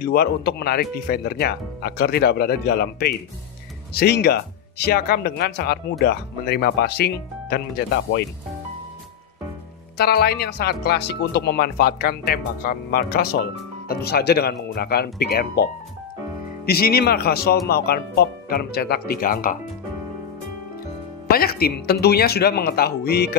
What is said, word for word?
di luar untuk menarik defendernya agar tidak berada di dalam paint. Sehingga Siakam dengan sangat mudah menerima passing dan mencetak poin. Cara lain yang sangat klasik untuk memanfaatkan tembakan Marc Gasol tentu saja dengan menggunakan pick and pop. Di sini Marc Gasol melakukan pop dan mencetak tiga angka. Banyak tim tentunya sudah mengetahui